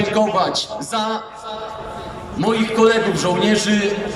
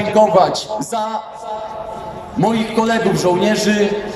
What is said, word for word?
Dziękować za moich kolegów żołnierzy.